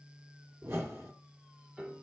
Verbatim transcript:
(no speech)